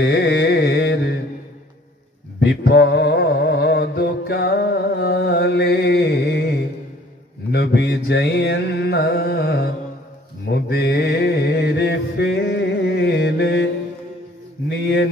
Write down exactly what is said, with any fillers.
বিপদ কালে নবী যাইয়েন না মোদের ফেলে নিয়ে